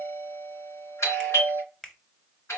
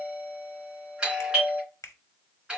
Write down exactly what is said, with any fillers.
(no speech)